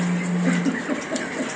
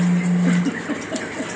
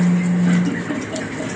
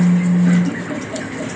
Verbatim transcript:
(no speech)